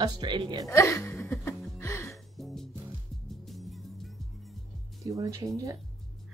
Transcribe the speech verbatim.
Australian. Do you want to change it?